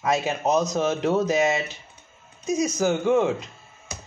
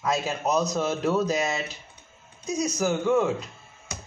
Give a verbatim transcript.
I can also do that. This is so good.